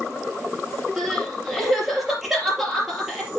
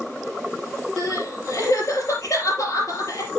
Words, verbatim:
God